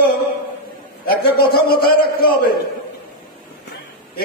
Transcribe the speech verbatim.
একটা কথা মাথায় রাখতে হবে,